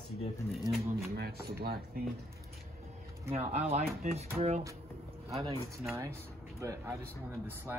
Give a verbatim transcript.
You dip in the emblem to match the black theme. Now I like this grill. I think it's nice, but I just wanted to slap